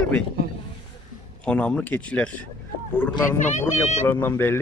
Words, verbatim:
Honamlı keçiler. Burunlarından, burun yapılarından belli.